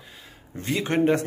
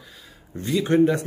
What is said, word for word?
Wir können das